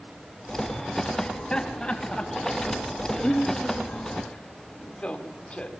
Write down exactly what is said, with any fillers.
So, shit.